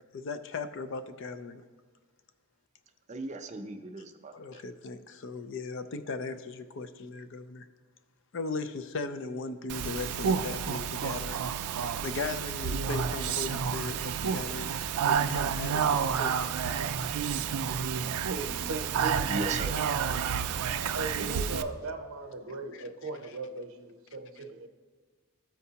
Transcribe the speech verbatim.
Is that chapter about the gathering? Uh, yes, indeed, it is about it. Okay, thanks. So, yeah, I think that answers your question there, Governor. Revelation seven and one through the rest of the chapter. The gathering is based on the Holy Spirit. I don't know how that people here. I just know it quickly. Babylon the Great, according to Revelation seventeen.